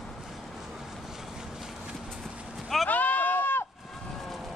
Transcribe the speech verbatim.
Up!